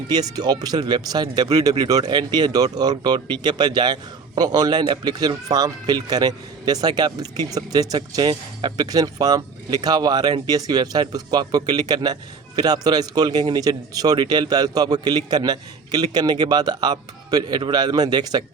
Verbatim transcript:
N T S की official website W W W dot N T S dot org dot P के पर जाएं और online application form fill करें। जैसा कि आप इसकी सब देख सकते हैं, एप्लीकेशन फॉर्म लिखा हुआ आ रहा है एन टी एस की वेबसाइट पर, उसको आपको क्लिक करना है। फिर आप थोड़ा स्क्रॉल करेंगे नीचे शो डिटेल पर, उसको आपको क्लिक करना है। क्लिक करने के बाद आप एडवर्टाइजमेंट देख सकते हैं।